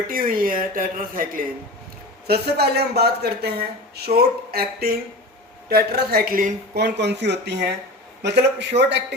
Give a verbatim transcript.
बटी हुई है टेट्रासाइक्लिन। सबसे पहले हम बात करते हैं शॉर्ट एक्टिंग टेट्रासाइक्लिन कौन कौन सी होती हैं। मतलब शॉर्ट एक्टिंग